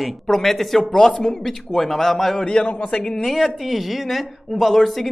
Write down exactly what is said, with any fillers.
prometem ser o próximo Bitcoin, mas a maioria não consegue nem atingir, né, um valor significativo.